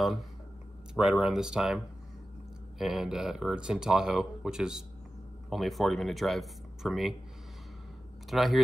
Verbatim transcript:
right around this time, and uh, or it's in Tahoe, which is only a forty minute drive for me. They're not here